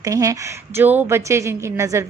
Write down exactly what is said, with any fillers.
हैं। जो बच्चे जिनकी नज़र